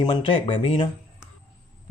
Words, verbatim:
มันแทรกแบบนี้นะ